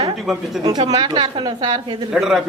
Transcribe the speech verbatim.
ఇంకా మాట్లాడుతున్నావు సార్